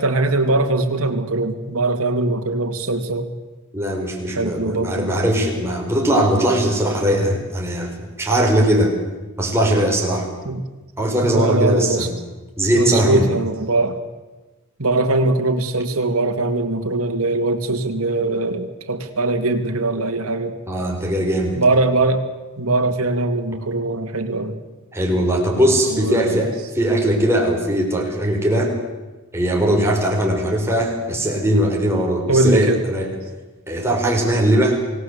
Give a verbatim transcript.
أكتر الحاجات اللي بعرف أظبطها المكرونة، بعرف أعمل مكرونة بالصلصة. لا مش مش ما بحب ما عارف- ما المبكبكة. عارفش، ما بتطلع ما بتطلعش الصراحه رايقه يعني. مش عارف ليه كده، ما بتطلعش رايقه الصراحه. حاولت فيها كذا لا مره كده لا بس بص، زهقت صراحه بظبطها منها. أنا بع- بعرف أعمل مكرونة بالصلصة، وبعرف أعمل مكرونة اللي هي الوايت صوص، اللي هي تحط عليها جبنة كده ولا أي حاجة. اه انت جاي جامد. بعرف بعرف بعرف يعني أعمل مكرونة حلوة أوي. حلو والله. طب بص، في في في, بس في اكله كده او في طريقه في اكله كده، هي برضه مش عارف تعرفها ولا مش عارفها، بس قديمه قديمه برضه بس قول لي رايقه كده. رايقه. آه، تعرف حاجه اسمها اللبه؟